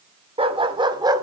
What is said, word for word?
(no speech)